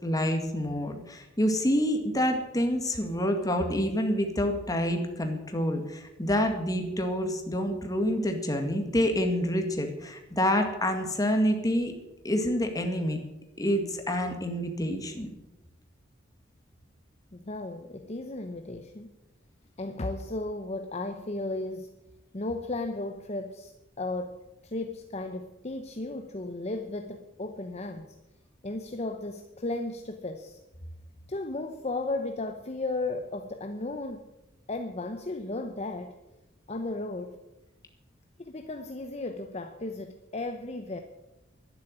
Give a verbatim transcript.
life mode. You see that things work out even without tight control. That detours don't ruin the journey, they enrich it. That uncertainty isn't the enemy, it's an invitation. Well, it is an invitation. And also, what I feel is no planned road trips or trips kind of teach you to live with open hands instead of this clenched fist. To move forward without fear of the unknown. And once you learn that on the road, it becomes easier to practice it everywhere.